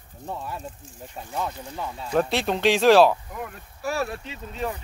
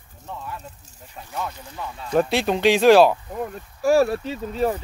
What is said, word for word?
nó à, nó nó tảnh nhỏ cho nó nhỏ là. Nó tí tung kỳ rồi à? Ờ, ờ, nó tí tung kỳ rồi.